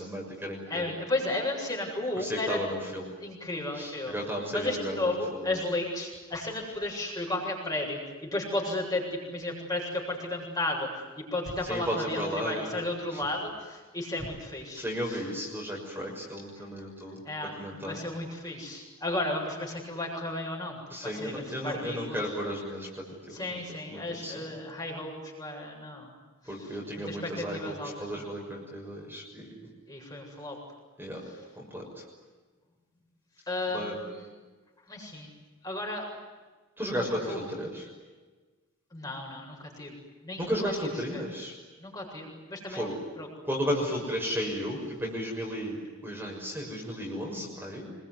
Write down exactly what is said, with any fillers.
É, pois é, é mesmo cena. O um era incrível, incrível. Mas este novo, as leaks, a cena de poderes destruir qualquer prédio e depois podes até, tipo, imagina, o prédio fica a partir da metade e podes ficar para lá para dentro e sair do outro lado, isso é muito fixe. Sim, eu vi isso do Jack Frags, ele tem no YouTube é, a comentar. Vai ser muito fixe. Agora, vamos ver se aquilo vai correr bem ou não. Sim, eu, eu, não, eu não quero pôr as minhas expectativas. Sim, sim, as uh, high hopes para... não. Porque eu tinha muitas high hopes para dois mil e quarenta e dois e... E foi um flop. É, yeah, completo. Uh, mas sim, agora... Tu jogaste Battlefield três? Não, não, nunca tive. Nem nunca jogaste o três? Nunca tive, mas também... Foi. Quando o Battlefield três saiu, tipo em dois mil e... Eu já sei, dois mil e onze, para aí?